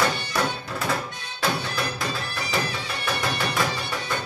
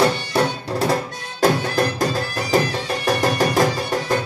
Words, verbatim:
(no speech)